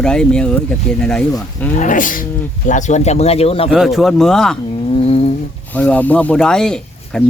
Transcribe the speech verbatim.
ได้เมียเอ้ยจะกินอะไรวะเราชวนจะเมื่ออยู่เนาะเออชวนเมื่อคอยว่าเมื่อบ่ได้คัน